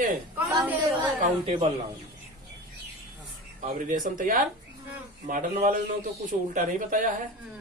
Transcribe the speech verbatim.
Countable noun. Abbreviation तैयार। Modern वाले ने तो कुछ उल्टा नहीं बताया है।